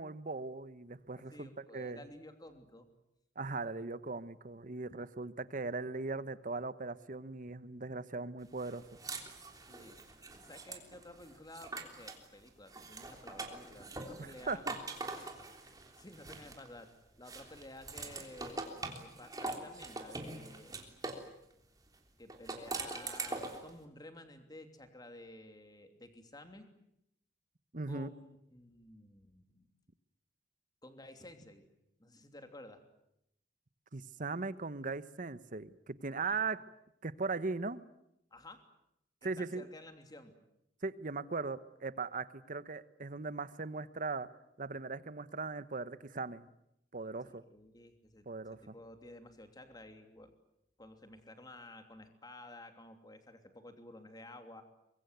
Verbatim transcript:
muy bobo y después Sí, resulta el que, alivio cómico. ajá, el alivio cómico y resulta que era el líder de toda la operación y es un desgraciado muy poderoso. Sí. ¿Sabes qué, qué otra película? Porque película, si tiene la palabra película, qué otra pelea. Sí, no tiene que pasar. La otra pelea que, que pasa también, la de que pelea es como un remanente de chakra de, de Kisame Ujú. con, con Gai Sensei. No sé si te recuerdas. Kisame con Gai Sensei, que tiene, ah, que es por allí, ¿no? Ajá. Que Sí, sí, están cerca de sí. la misión. Sí, yo me acuerdo. Epa, aquí creo que es donde más se muestra, la primera vez que muestran el poder de Kisame. Poderoso, Sí, ese, ese poderoso. tipo tiene demasiado chakra y bueno, cuando se mezcla con la, con la espada, como puede sacar ese poco de tiburones de agua.